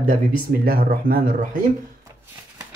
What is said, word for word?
نبدأ ببسم الله الرحمن الرحيم.